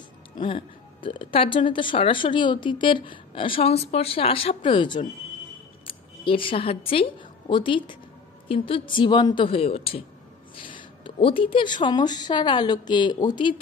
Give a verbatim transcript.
তার জন্য তো সরাসরি অতীতের সংস্পর্শে আসা প্রয়োজন। এর সাহায্যেই অতীত কিন্তু জীবন্ত হয়ে ওঠে। অতীতের সমস্যার আলোকে অতীত